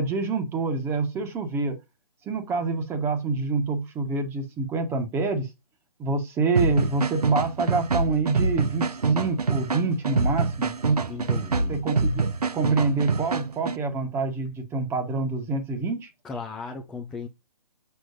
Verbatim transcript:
disjuntores, é o seu chuveiro. Se no caso aí você gasta um disjuntor para o chuveiro de cinquenta amperes, você, você passa a gastar um aí de vinte e cinco, vinte no máximo. Você conseguir compreender qual, qual que é a vantagem de, de ter um padrão duzentos e vinte? Claro, compreendo.